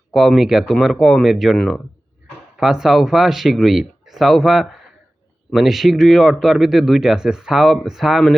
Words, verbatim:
কওমিকা, তোমার কওমের জন্য। ফা সাউফা শীঘ্রই, সাউফা মানে শীঘ্রই অর্থ আরবিতে দুইটা আছে। সা সা মানে